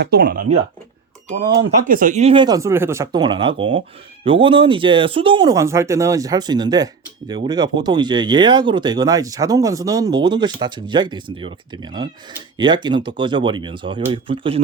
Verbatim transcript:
작동을 안 합니다. 또는 밖에서 일 회 간수를 해도 작동을 안 하고, 요거는 이제 수동으로 간수할 때는 이제 할 수 있는데, 이제 우리가 보통 이제 예약으로 되거나 이제 자동 간수는 모든 것이 다 정지하게 되어 있습니다. 이렇게 되면은 예약 기능도 꺼져버리면서 여기 불 꺼지는